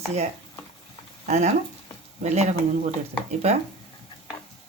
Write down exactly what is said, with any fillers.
அதனால் வெள்ளையில் கொஞ்சம் போட்டு எடுத்துக்கிறேன். இப்போ